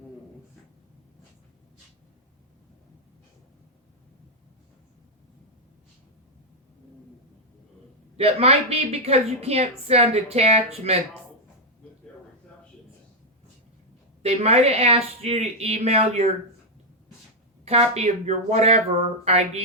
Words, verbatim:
That might be because you can't send attachments. They might have asked you to email your copy of your whatever I D